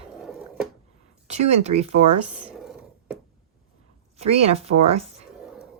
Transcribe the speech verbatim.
two and three fourths, three and a fourth,